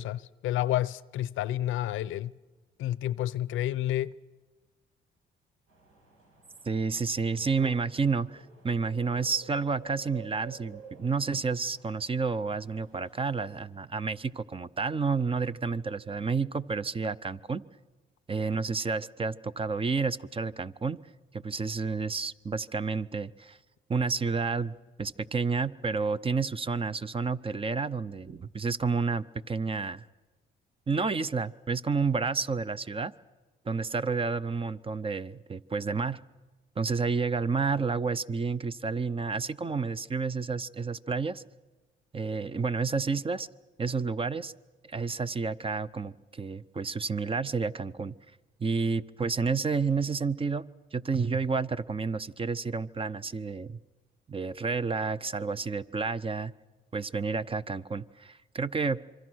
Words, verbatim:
El agua es cristalina, el, el- el tiempo es increíble. Sí, sí, sí, sí, me imagino, me imagino, es algo acá similar, si, no sé si has conocido o has venido para acá, a, la- a- a México como tal, no, no directamente a la Ciudad de México, pero sí a Cancún. Eh, no sé si has- te has tocado ir a escuchar de Cancún, que pues es, es básicamente una ciudad pues pequeña, pero tiene su zona, su zona hotelera, donde pues es como una pequeña no isla, es como un brazo de la ciudad donde está rodeada de un montón de, de, pues, de mar. Entonces ahí llega al mar, el agua es bien cristalina, así como me describes esas, esas playas, eh, bueno, esas islas, esos lugares, es así acá como que pues su similar sería Cancún. Y pues en ese, en ese sentido, yo, te, yo igual te recomiendo, si quieres ir a un plan así de, de relax, algo así de playa, pues venir acá a Cancún. Creo que